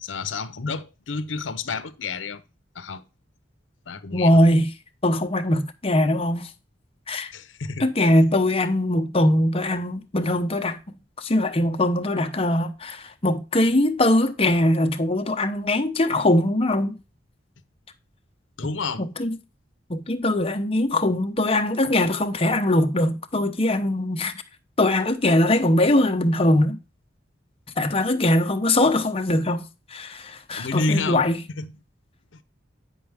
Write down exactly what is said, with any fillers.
Sao, sao ông không đốt chứ chứ không spam ức gà đi không? À không. Bà cũng nghe. Ôi, tôi không ăn được ức gà đâu không? Ức gà tôi ăn một tuần tôi ăn bình thường tôi đặt siêu thị một tuần tôi đặt uh, một ký tư ức gà là chỗ tôi ăn ngán chết khùng đúng không? Đúng không? Một ký một ký tư là ăn ngán khùng. Tôi ăn ức gà tôi không thể ăn luộc được. Tôi chỉ ăn tôi ăn ức gà tôi thấy còn béo hơn ăn bình thường nữa. Tại tôi ăn ức gà tôi không có sốt tôi không ăn được không? Ông bị Tôi điên phải không? quậy.